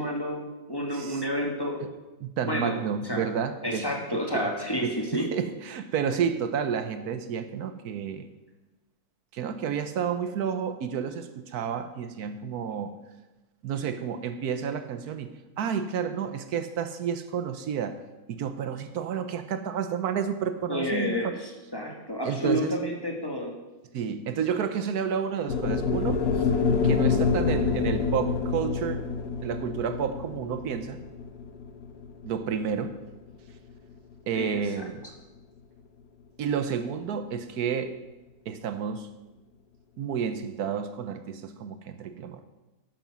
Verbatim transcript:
un, un evento tan bueno, magno, o sea, ¿verdad? De- exacto, o sea, sí, sí, sí. Pero sí, total, la gente decía que no, que, que no, que había estado muy flojo y yo los escuchaba y decían como, no sé, como empieza la canción y, ay, claro, no, es que esta sí es conocida. Y yo, pero si todo lo que ha cantado este man es súper conocido. Exacto, Entonces, absolutamente todo. sí, entonces yo creo que eso le habla a uno de dos cosas. Uno, que no está tan en, en el pop culture, en la cultura pop como uno piensa, lo primero. Eh, Exacto. y lo segundo es que estamos muy excitados con artistas como Kendrick Lamar.